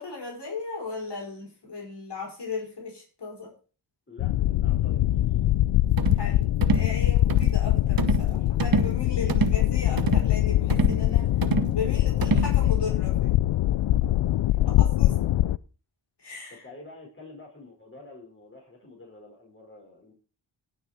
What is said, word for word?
الغازية ولا الف- العصير الفريش الطازة؟ لا العطار حلو. هي مفيدة أكتر بصراحة، أنا بميل للغازية أكتر لأني بحس إن أنا بميل لكل حاجة مضرة في تخصص. طب تعالي بقى نتكلم بقى في الموضوع ده، الموضوع الحاجات المضرة ده بقى المرة